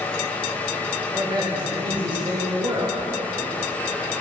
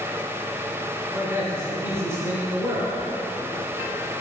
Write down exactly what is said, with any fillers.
I bet it's the easiest thing in the world.